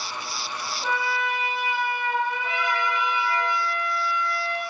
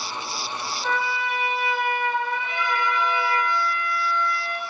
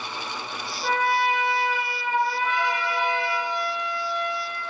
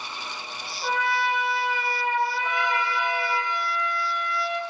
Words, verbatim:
(no speech)